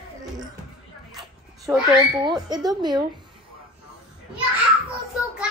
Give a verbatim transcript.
Soltou um pulo e dormiu.